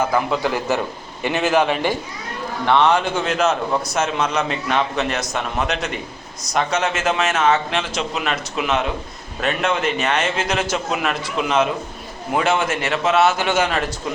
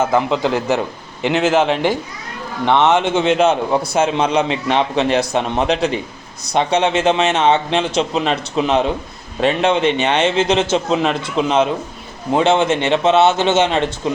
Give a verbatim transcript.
దంపతులు ఇద్దరు ఎన్ని విధాలండి? నాలుగు విధాలు. ఒకసారి మరలా మీకు జ్ఞాపకం చేస్తాను. మొదటిది సకల విధమైన ఆజ్ఞల చొప్పున నడుచుకున్నారు. రెండవది న్యాయ విధుల చొప్పున నడుచుకున్నారు. మూడవది నిరపరాధులుగా నడుచుకున్నారు.